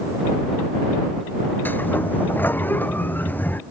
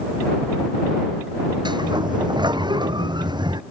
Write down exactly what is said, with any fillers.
(no speech)